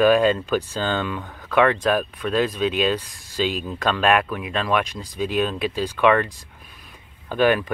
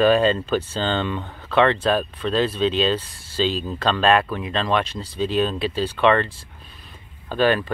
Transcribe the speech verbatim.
Go ahead and put some cards up for those videos so you can come back when you're done watching this video and get those cards. I'll go ahead and put